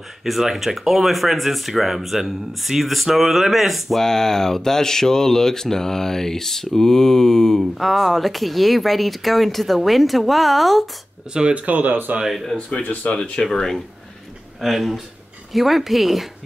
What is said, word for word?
is that I can check all my friends' Instagrams and see the snow that I missed. Wow, that sure looks nice. Ooh. Oh, look at you, ready to go into the winter world. So it's cold outside and Squid just started shivering. And... he won't pee.